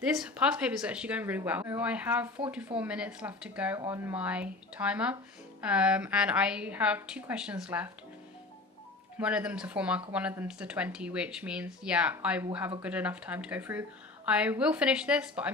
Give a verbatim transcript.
This past paper is actually going really well. So I have forty-four minutes left to go on my timer, um, and I have two questions left. One of them's a four marker, one of them's the twenty, which means, yeah, I will have a good enough time to go through. I will finish this, but I'm